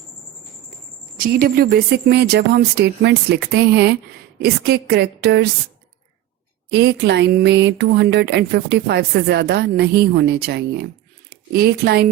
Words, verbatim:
जी W basic में जब हम स्टेटमेंट्स लिखते हैं, इसके कैरेक्टर्स एक लाइन में दो सौ पचपन से ज़्यादा नहीं होने चाहिए। एक लाइन